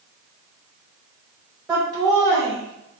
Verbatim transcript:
The boy!